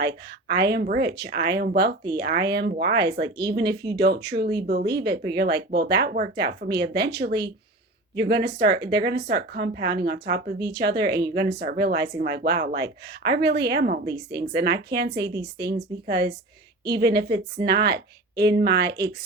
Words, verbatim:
like, I am rich, I am wealthy, I am wise. Like, even if you don't truly believe it, but you're like, well, that worked out for me. Eventually, you're going to start, they're going to start compounding on top of each other. And you're going to start realizing like, wow, like I really am all these things. And I can say these things because even if it's not in my external